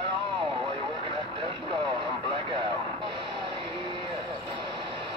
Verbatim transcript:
Oh, while you're working at disco, I'm blackout.